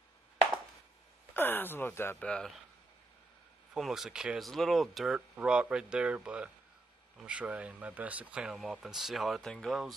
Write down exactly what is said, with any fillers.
Doesn't look that bad. Foam looks okay. There's a little dirt rot right there, but I'm sure I my best to clean them up and see how the thing goes.